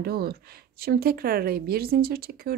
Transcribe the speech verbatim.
olur. Şimdi tekrar araya bir zincir çekiyorum.